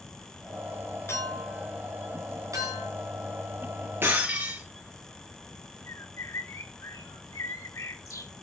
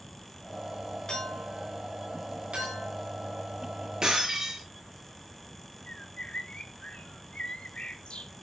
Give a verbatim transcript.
(no speech)